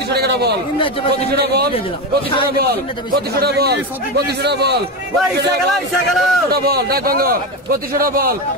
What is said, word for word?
টাকা বল পঁচিশটা বল পঁচিশটা বল পঁচিশটা বল পঁচিশটা বল পঁচিশটা বল ডাক ভাঙো পঁচিশটা বল